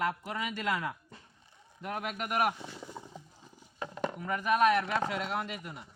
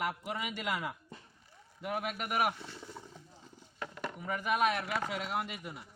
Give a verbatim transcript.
লাভ করনে দিলা না, ধরো ব্যাগটা ধরো, তোমরা জ্বালা আর ব্যবসায়ীরা কেমন যাইতো না।